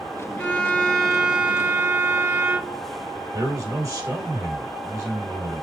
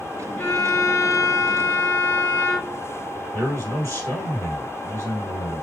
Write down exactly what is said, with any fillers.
There is no stone here. As in, uh,